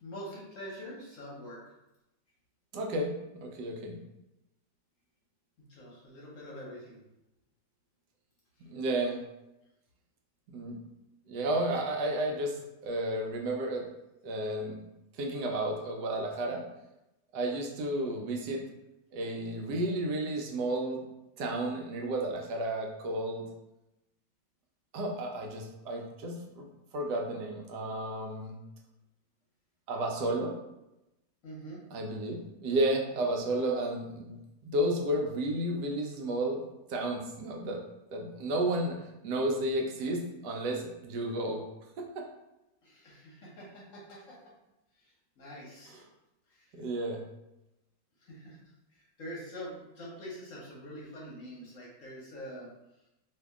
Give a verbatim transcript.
Mostly pleasure, some work. Okay, okay, okay. So a little bit of everything. Yeah. Mm. You know, I, I I just uh, remember uh, um, thinking about uh, Guadalajara. I used to visit a really, really small town near Guadalajara called. Oh, I, I just I just forgot the name. Um, Abasolo, Mm-hmm. I believe. Yeah, Abasolo, and those were really, really small towns. You know, that that no one knows they exist unless you go. Nice. Yeah. There's some some places have some really funny names. Like there's uh